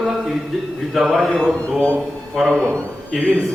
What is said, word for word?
і віддала його до фараона. І він